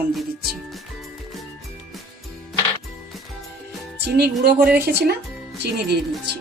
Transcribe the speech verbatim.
দিয়ে দিচ্ছি। চিনি গুঁড়ো করে রেখেছিলাম, চিনি দিয়ে দিচ্ছি।